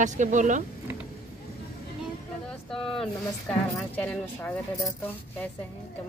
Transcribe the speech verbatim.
के बोलो। दोस्तों नमस्कार, हमारे चैनल में स्वागत है। दोस्तों कैसे हैं?